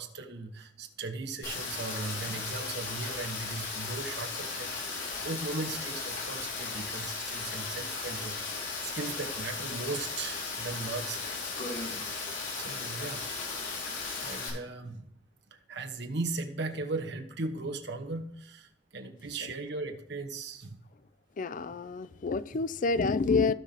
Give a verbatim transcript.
hostel study sessions or uh, when exams are near and it is no shortcut left. Those moments teach responsibility, consistency, and self-control, skills that matter most than marks. So yeah, and um, has any setback ever helped you grow stronger? Can you please share your experience? Yeah, what you said earlier